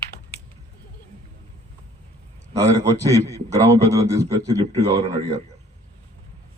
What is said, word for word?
నా దగ్గరకు వచ్చి గ్రామ పెద్దలను తీసుకొచ్చి లిఫ్ట్ కావాలని అడిగారు.